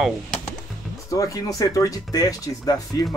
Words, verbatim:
Estou aqui no setor de testes da firma